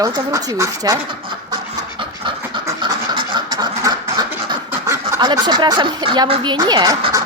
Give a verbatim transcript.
To wróciłyście. Ale przepraszam, ja mówię nie.